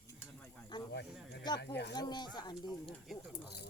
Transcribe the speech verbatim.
เจ้าปลูกยังไงจะอันดีปลูก